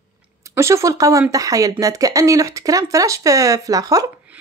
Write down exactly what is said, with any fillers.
وشوفوا القوام تاعها يا البنات كاني لحت كريم فريش في, في الاخر.